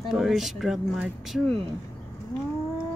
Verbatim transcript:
Tourist Drug Mart too.